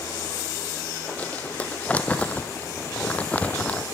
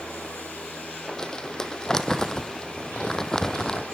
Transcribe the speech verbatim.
(no speech)